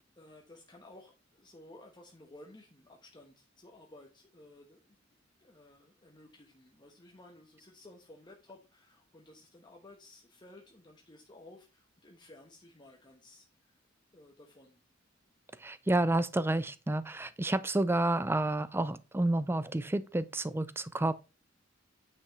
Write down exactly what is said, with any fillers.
Äh, das kann auch so einfach so einen räumlichen Abstand zur Arbeit äh, äh, ermöglichen. Weißt du, wie ich meine? Du sitzt sonst vor dem Laptop und das ist dein Arbeitsfeld und dann stehst du auf und entfernst dich mal ganz äh, davon. Ja, da hast du recht, ne? Ich habe sogar, äh, auch um noch mal auf die Fitbit zurückzukommen